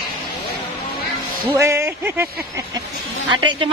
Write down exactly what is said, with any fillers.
Gue. Adik cuma